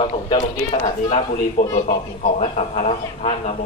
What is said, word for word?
ผมจะลงที่สถานีราชบุรีโปรดตรวจสอบสิ่งของและสัมภาระของท่านนะ